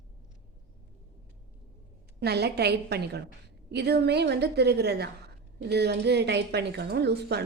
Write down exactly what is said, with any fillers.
நல்லா டைட் பண்ணிக்கணும். இதுவுமே வந்து திருகிறது தான். இது வந்து டைட் பண்ணிக்கணும், லூஸ் பண்ண